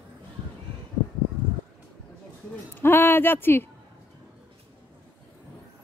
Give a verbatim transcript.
হ্যাঁ যাচ্ছি।